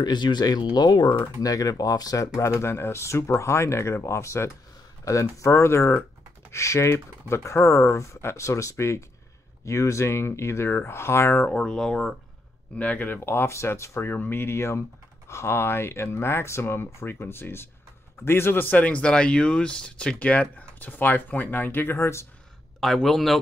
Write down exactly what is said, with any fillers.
is use a lower negative offset rather than a super high negative offset, and then further shape the curve, so to speak, using either higher or lower negative offsets for your medium, high, and maximum frequencies. These are the settings that I used to get to five point nine gigahertz. I will note